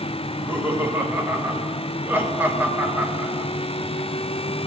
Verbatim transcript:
(no speech)